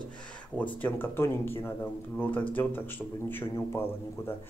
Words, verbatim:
Вот, стенка тоненькая, надо было так сделать так, чтобы ничего не упало никуда.